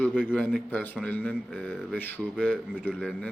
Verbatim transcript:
Şube güvenlik personelinin ve şube müdürlerinin